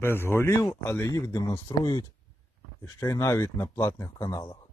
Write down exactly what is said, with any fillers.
без голів, але їх демонструють ще й навіть на платних каналах.